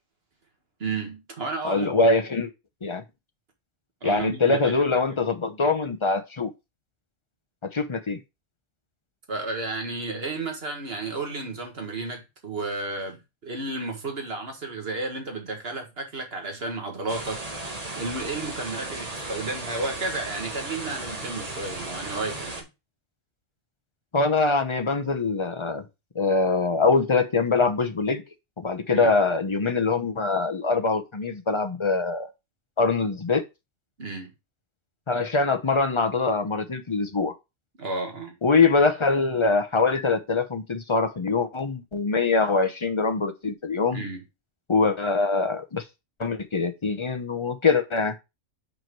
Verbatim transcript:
امم هو انا اه ال- ب- واقف ال- يعني اه يعني انا الثلاثه دول لو انت ظبطتهم انت هتشوف هتشوف نتيجه. ف- يعني ايه مثلا، يعني قول لي نظام تمرينك وايه المفروض العناصر الغذائيه اللي انت بتدخلها في اكلك علشان عضلاتك، الم- ايه المكملات اللي بتستخدمها وهكذا. يعني كلمنا عن الجيم شويه وعن هوايتك يعني. هو انا يعني بنزل آه، اول ثلاث ايام بلعب بوش بول ليج، وبعد كده امم اليومين اللي هم الاربعاء والخميس بلعب آه، ارنولد سبليت امم علشان اتمرن العضله مرتين في الاسبوع. اه اه وبدخل حوالي ثلاثة آلاف ومئتين سعرة في اليوم و120 جرام بروتين في اليوم، امم وبستعمل الكرياتين وكده يعني.